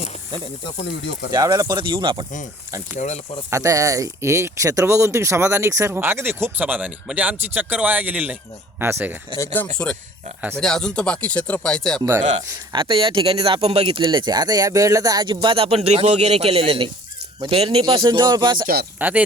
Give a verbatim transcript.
Video करा त्यावेळेला परत येऊन आपण आणखी त्यावेळेला परत आता हे क्षेत्र बघून तुम्ही समाधानी सर? अगदी खूप समाधानी, म्हणजे आमची चक्कर वाया गेलेली नाही. असं का? एकदम सुरेख. म्हणजे अजून तर बाकी क्षेत्र पाहायचंय बरं. आता या ठिकाणी तर आपण बघितलेलंच आहे. आता या बेडला तर अजिबात आपण ड्रिप वगैरे केलेले नाही. पेरणीपासून जवळपास आता